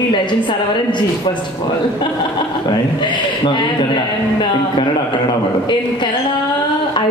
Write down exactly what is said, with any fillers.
Legend Saravaran ji, first of all. Fine. No, in Kannada. Then, uh, in Kannada, Kannada, madam. In Kannada.